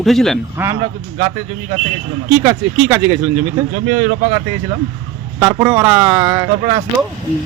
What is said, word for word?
উঠেছিলেন? হ্যাঁ, আমরা গাতে জমি গাতে গেছিলাম। কি কাজে কি কাজে গেছিলেন জমিতে? জমি ওই রোপা কাটতে গেছিলাম। তারপরে ওরা তারপরে আসলো।